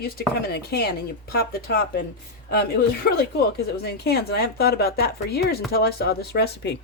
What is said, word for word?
used to come in a can, and you pop the top, and um, it was really cool because it was in cans, and I haven't thought about that for years until I saw this recipe.